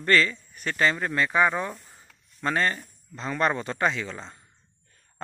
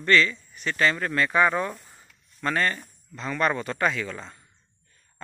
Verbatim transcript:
बे से टाइम रे मेकार माने भांगबार बतरटा हो गला।